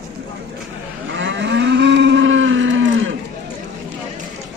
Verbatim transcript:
(no speech)